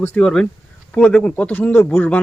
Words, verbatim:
বুঝতে পারবেন। পুরো দেখুন কত সুন্দর বুশ বানানো।